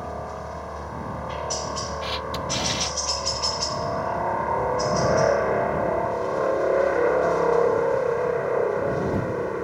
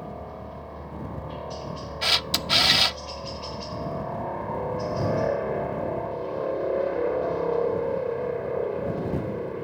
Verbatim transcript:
(no speech)